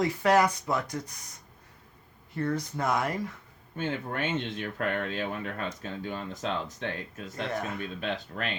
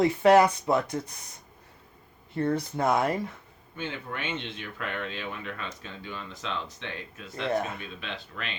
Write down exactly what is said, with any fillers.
really fast, but it's... Here's nine. I mean, if range is your priority, I wonder how it's going to do on the solid state, because that's yeah. going to be the best range.